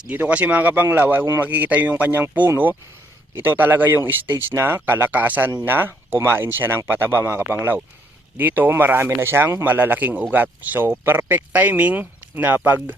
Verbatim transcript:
Dito kasi mga kabanglaw, kung makikita yung kanyang puno, ito talaga yung stage na kalakasan na kumain siya ng pataba mga kabanglaw. Dito marami na siyang malalaking ugat. So perfect timing na pag